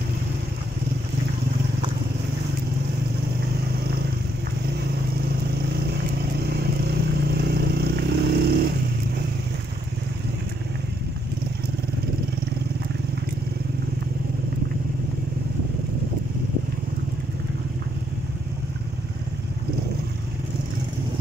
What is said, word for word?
(no speech)